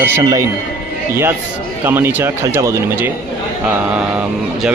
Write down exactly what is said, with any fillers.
दर्शन line याच कमानीच्या खालच्या बाजूने म्हणजे ज्या